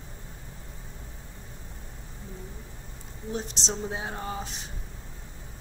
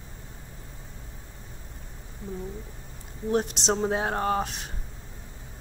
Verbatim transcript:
Lift some of that off.